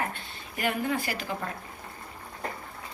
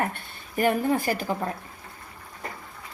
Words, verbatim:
இதை வந்து நான் சேர்த்துக்க போகிறேன்.